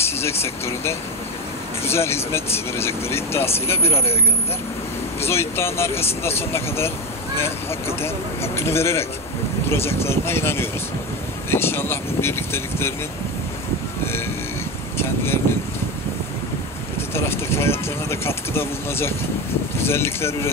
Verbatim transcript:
İçecek sektöründe güzel hizmet verecekleri iddiasıyla bir araya geldiler. Biz o iddianın arkasında sonuna kadar ve hakikaten hakkını vererek duracaklarına inanıyoruz. Ve inşallah bu birlikteliklerinin e, kendilerinin öte taraftaki hayatlarına da katkıda bulunacak güzellikler üretecek.